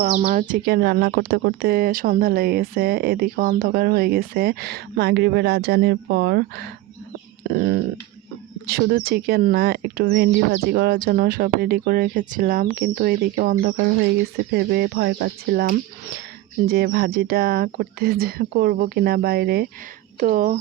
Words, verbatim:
আমার চিকেন রান্না করতে করতে সন্ধ্যা লেগে গেছে, এদিকে অন্ধকার হয়ে গেছে মাগরিবের আজানের পর। শুধু চিকেন না, একটু ভেন্ডি ভাজি করার জন্য সব রেডি করে রেখেছিলাম, কিন্তু এদিকে অন্ধকার হয়ে গেছে ভেবে ভয় পাচ্ছিলাম যে ভাজিটা করতে করব কিনা বাইরে। তো